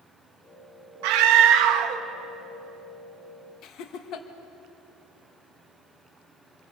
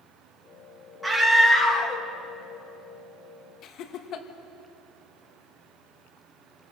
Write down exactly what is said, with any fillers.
(no speech)